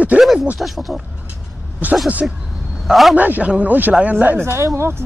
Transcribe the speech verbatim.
تترمي في مستشفى طارئ، مستشفى السجن. اه ماشي، احنا ما بنقولش العيان لا لا زي اي مواطن.